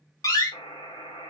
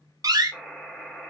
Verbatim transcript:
(no speech)